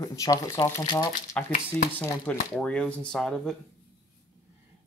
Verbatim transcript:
putting chocolate sauce on top. I could see someone putting Oreos inside of it.